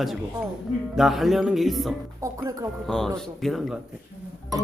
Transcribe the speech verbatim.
가지고 어. 나 하려는 게 있어. 어 그래 그럼 그거 불러줘. 어, 미안한 것 같아.